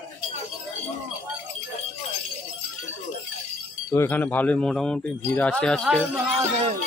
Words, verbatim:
তো এখানে ভালোই মোটামুটি ভিড় আছে আজকে।